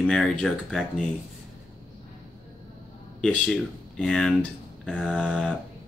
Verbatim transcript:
Mary Jo Kopechne issue, and uh,